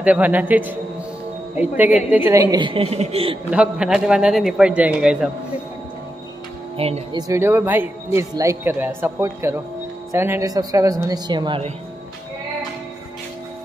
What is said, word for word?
बनाते इतने के इतने चलेंगे ब्लॉग बनाते बनाते निपट जाएंगे गाइस सब। एंड इस वीडियो में भाई प्लीज़ लाइक करो यार, सपोर्ट करो। सेवन हंड्रेड सब्सक्राइबर्स होने चाहिए हमारे।